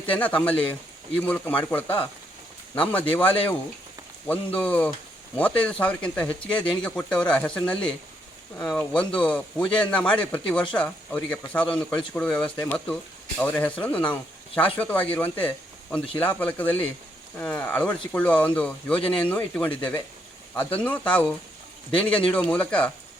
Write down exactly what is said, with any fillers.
ವಿನಂತಿಯನ್ನು ತಮ್ಮಲ್ಲಿ ಈ ಮೂಲಕ ಮಾಡಿಕೊಳ್ತಾ, ನಮ್ಮ ದೇವಾಲಯವು ಒಂದು ಮೂವತ್ತೈದು ಸಾವಿರಕ್ಕಿಂತ ಹೆಚ್ಚಿಗೆ ದೇಣಿಗೆ ಕೊಟ್ಟವರ ಹೆಸರಿನಲ್ಲಿ ಒಂದು ಪೂಜೆಯನ್ನು ಮಾಡಿ ಪ್ರತಿ ವರ್ಷ ಅವರಿಗೆ ಪ್ರಸಾದವನ್ನು ಕಳಿಸಿಕೊಡುವ ವ್ಯವಸ್ಥೆ ಮತ್ತು ಅವರ ಹೆಸರನ್ನು ನಾವು ಶಾಶ್ವತವಾಗಿರುವಂತೆ ಒಂದು ಶಿಲಾಫಲಕದಲ್ಲಿ ಅಳವಡಿಸಿಕೊಳ್ಳುವ ಒಂದು ಯೋಜನೆಯನ್ನು ಇಟ್ಟುಕೊಂಡಿದ್ದೇವೆ. ಅದನ್ನು ತಾವು ದೇಣಿಗೆ ನೀಡುವ ಮೂಲಕ